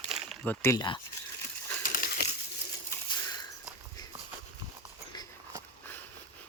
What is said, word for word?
ಗೊತ್ತಿಲ್ಲ.